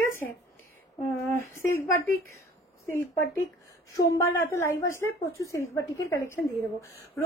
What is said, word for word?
ঠিক আছে। Silk batik silk batik সোমবার রাতে লাইভ আসলে প্রচুর সিল্ক বাটিকের কালেকশন দিয়ে দেবো।